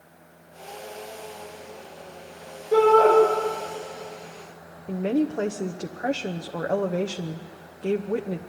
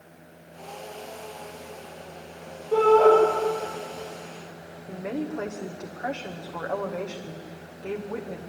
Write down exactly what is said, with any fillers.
In many places, depressions or elevation gave witness